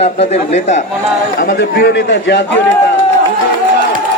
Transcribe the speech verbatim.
আপনাদের নেতা, আমাদের প্রিয় নেতা, জাতীয় নেতা